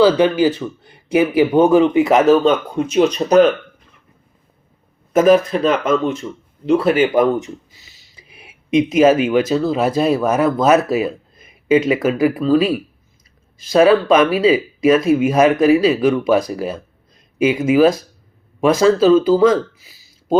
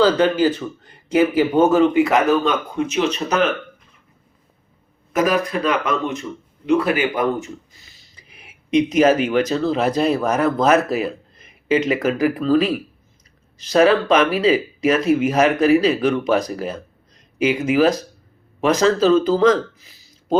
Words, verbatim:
ધન્ય છું, કેમ કે ભોગરૂપી કાદવમાં ખૂંચ્યો છતાં કદર્થ ના પામું છું, દુઃખને પામું છું. ઇત્યાદિ વચનો રાજાએ વારંવાર કહ્યા. એટલે કંટક મુનિ શરમ પામીને ત્યાંથી વિહાર કરીને ગુરુ પાસે ગયા. એક દિવસ વસંત ઋતુમાં